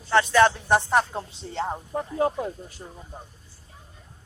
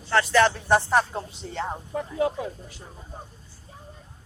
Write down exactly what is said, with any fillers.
Nós temos a stawką przyjechał. Papioper to się